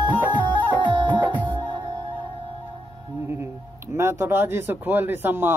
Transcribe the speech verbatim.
मैं तो राजी से खोल रही सम्मा।